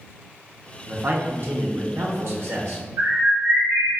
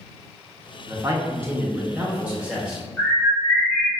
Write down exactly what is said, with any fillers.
The fight continued with doubtful success.